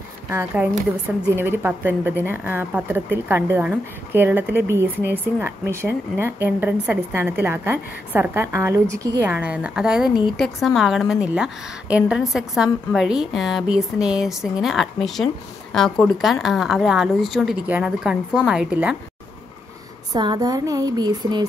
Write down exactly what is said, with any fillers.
കഴിഞ്ഞ ദിവസം ജനുവരി പത്തൊൻപതിന് പത്രത്തിൽ കണ്ടു കാണും. കേരളത്തിലെ ബി എസ് സി നഴ്സിംഗ് അഡ്മിഷന് എൻട്രൻസ് അടിസ്ഥാനത്തിലാക്കാൻ സർക്കാർ ആലോചിക്കുകയാണ് എന്ന്. അതായത് നീറ്റ് എക്സാം ആകണമെന്നില്ല, എൻട്രൻസ് എക്സാം വഴി ബി എസ് സി നഴ്സിങ്ങിന് അഡ്മിഷൻ കൊടുക്കാൻ അവർ ആലോചിച്ചുകൊണ്ടിരിക്കുകയാണ്. അത് കൺഫേം ആയിട്ടില്ല. സാധാരണയായി ബി എസ് സി നഴ്സിംഗ്